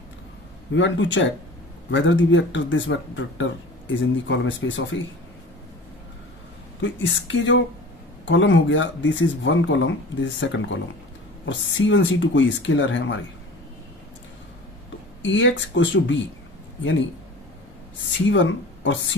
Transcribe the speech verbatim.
We want to check whether the vector this vector is in the column space of A. तो इसके जो column हो गया, this is one column, this is second column, और सी one C to कोई scalar है हमारे, तो ए एक्स इक्वल्स टू बी, यानी सी वन और सी